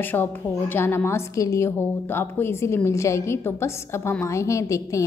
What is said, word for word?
Shop हो, जहाँ नमाज के लिए हो, तो आपको इजीली मिल जाएगी। तो बस अब हम आए हैं, देखते हैं।